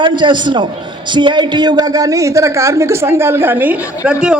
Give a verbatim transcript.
చేస్తున్నాం. సిఐటియుగా కానీ ఇతర కార్మిక సంఘాలు కానీ ప్రతి